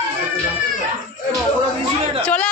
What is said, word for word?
চলে